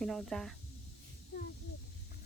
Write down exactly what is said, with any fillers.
พี่น้องจ้า